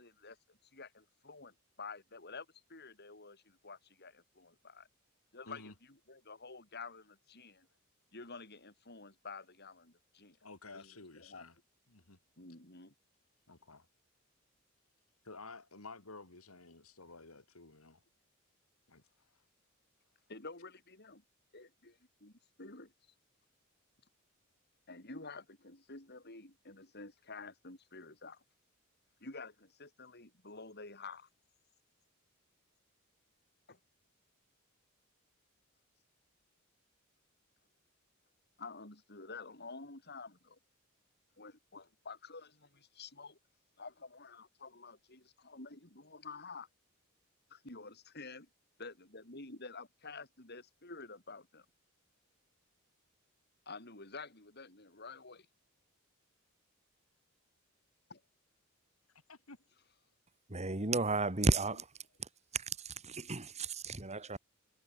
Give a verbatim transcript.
that's, she got influenced by that. Whatever spirit there was, she was watching. She got influenced by it. Just like mm-hmm. if you drink a whole gallon of gin, you're gonna get influenced by the gallon of gin. Okay, I see what you're saying. Mm-hmm. Mm-hmm. Okay. Cause I, my girl be saying stuff like that too, you know. Like, it don't really be them. It be these spirits. And you have to consistently, in a sense, cast them spirits out. You got to consistently blow they high. I understood that a long time ago. When when my cousin used to smoke, I come around, I'm talking about Jesus. Oh man, you blowing my high. You understand? That that means that I've casted that spirit about them. I knew exactly what that meant right away. Man, you know how I be up. Man, I try.